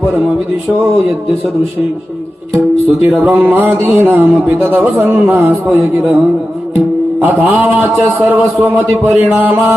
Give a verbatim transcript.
परमविदिशो यद्य सदृशे स्तुतिर ब्रह्मादीनामपि तदवसन्नास्त्वय गिरः अथावाच सर्वस्वमति परिणामा